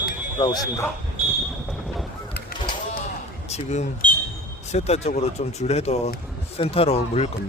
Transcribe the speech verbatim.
돌아오고 있습니다. 지금 세타 쪽으로 좀 줄해도 센터로 물릴 겁니다.